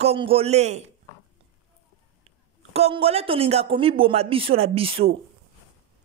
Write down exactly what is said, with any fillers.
Congolais. Congolais tolinga komi boma biso na biso.